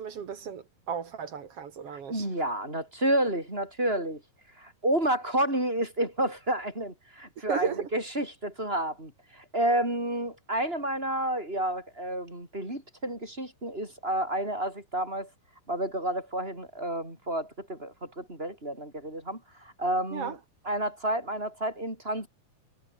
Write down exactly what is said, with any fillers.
mich ein bisschen aufheitern kannst, oder nicht? Ja, natürlich, natürlich. Oma Conny ist immer für, einen, für eine Geschichte zu haben. Ähm, eine meiner ja, ähm, beliebten Geschichten ist äh, eine, als ich damals, weil wir gerade vorhin ähm, vor, dritte, vor dritten Weltländern geredet haben, ähm, ja. einer Zeit, meiner Zeit in Tansania